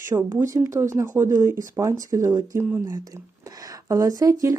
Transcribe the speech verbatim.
що буцімто знаходили іспанські золоті монети. Але це тільки